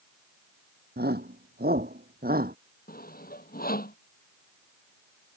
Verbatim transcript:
(no speech)